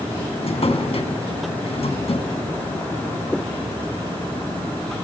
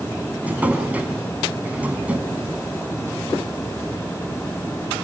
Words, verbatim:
(no speech)